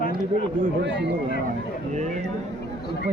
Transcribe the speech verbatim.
ये